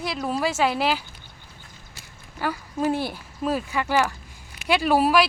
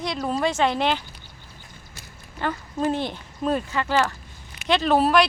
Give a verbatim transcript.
เฮ็ดหลุมไว้ใส่แน่เอ้ามือนี่มืดคักแล้วเฮ็ดหลุมไว้